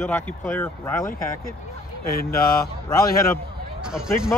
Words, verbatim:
Field hockey player Riley Hackett, and uh, Riley had a, a big moment.